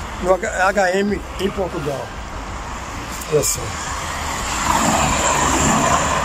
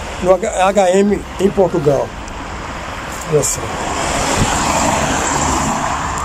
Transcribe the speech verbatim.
no H M em Portugal. Olha só.